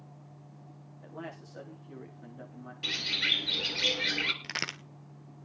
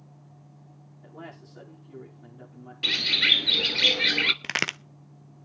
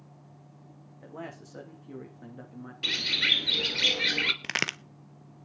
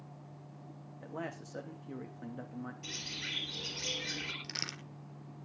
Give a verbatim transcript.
At last a sudden fury flamed up in my face.